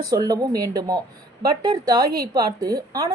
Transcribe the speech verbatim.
சொல்லவும் வேண்டுமோ? பட்டர் தாயை பார்த்து, ஆனா